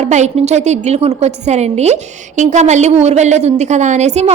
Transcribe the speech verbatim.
బయట నుంచి అయితే ఇడ్లీలు కొనుక్కొచ్చేసారండి. ఇంకా మళ్ళీ ఊరు వెళ్ళేది ఉంది కదా అనేసి